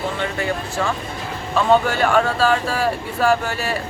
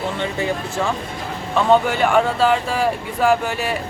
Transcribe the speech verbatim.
Onları da yapacağım. Ama böyle aralarda güzel böyle